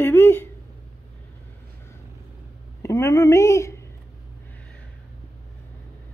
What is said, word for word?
Baby? You remember me?